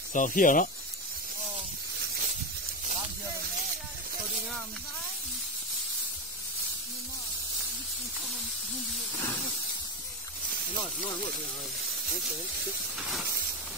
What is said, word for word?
สองเที่ยวเนาะสามเที่ยวพอดีงามน้อยน้อยหมดเลย